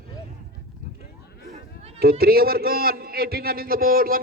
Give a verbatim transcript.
To three over gone. eighteen on in the board. One